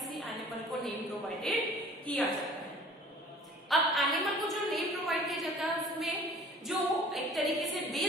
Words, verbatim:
इसलिए एनिमल को name provided किया जाता है। अब एनिमल को जो नेम प्रोवाइड किया जाता है उसमें जो एक तरीके से बेस